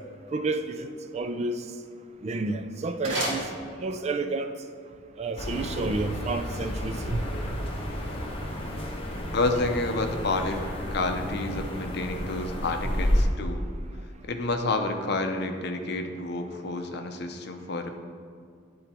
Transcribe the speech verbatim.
Progress isn't always linear. Sometimes the most elegant uh, solution we have found centuries ago. I was thinking about the practicalities of maintaining those articles too. It must have required a dedicated workforce and a system for